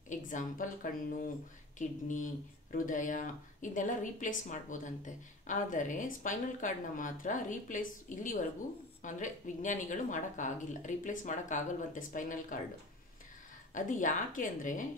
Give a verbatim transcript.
Example ಕಣ್ಣು, kidney, ಹೃದಯ ಇದೆಲ್ಲ ರೀಪ್ಲೇಸ್ ಮಾಡ್ಬೋದಂತೆ. ಆದರೆ ಸ್ಪೈನಲ್ ಕಾರ್ಡ್ನ ಮಾತ್ರ ರೀಪ್ಲೇಸ್ ಇಲ್ಲಿವರೆಗೂ ಅಂದರೆ ವಿಜ್ಞಾನಿಗಳು ಮಾಡೋಕ್ಕಾಗಿಲ್ಲ, ರೀಪ್ಲೇಸ್ ಮಾಡೋಕ್ಕಾಗಲ್ವಂತೆ ಸ್ಪೈನಲ್ ಕಾರ್ಡು. ಅದು ಯಾಕೆ ಅಂದರೆ